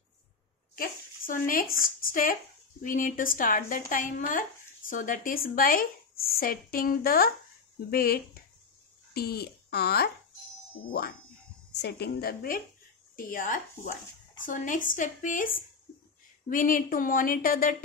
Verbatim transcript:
Okay, so next step we need to start the timer. So that is by setting the bit T R one. Setting the bit T R one. So next step is we need to monitor the